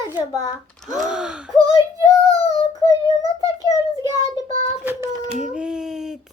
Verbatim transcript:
acaba? Kuyruğu. Kuyruğuna takıyoruz galiba bunu. Evet.